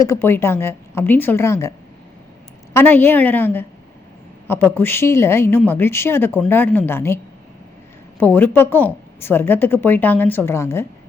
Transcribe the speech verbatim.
போயிட்டாங்க அப்படின்னு சொல்கிறாங்க. ஆனால் ஏன் அழறாங்க? அப்போ குஷியில் இன்னும் மகிழ்ச்சியாக அதை கொண்டாடணும் தானே. இப்போ ஒரு பக்கம் ஸ்வர்க்கத்துக்கு போயிட்டாங்கன்னு சொல்கிறாங்க,